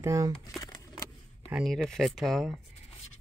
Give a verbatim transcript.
پنیر فتا